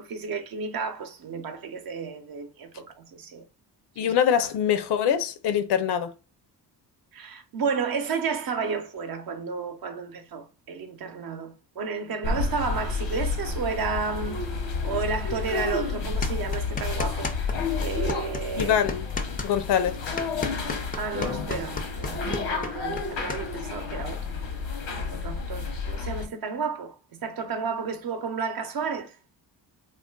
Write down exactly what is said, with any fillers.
física y química, pues me parece que es de, de mi época, sí, sí. Y una de las mejores, el internado. Bueno, esa ya estaba yo fuera cuando, cuando empezó el internado. Bueno, ¿el internado estaba Max Iglesias o era o el actor era el otro? ¿Cómo se llama este tan guapo? Eh... Iván González. Ah, no, espera. Pensaba que era otro. otro actor. ¿Cómo se llama este tan guapo? Este actor tan guapo que estuvo con Blanca Suárez.